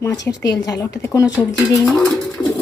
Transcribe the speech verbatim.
মাছের তেল ঝাল, ওটাতে কোনো সবজি দিইনি।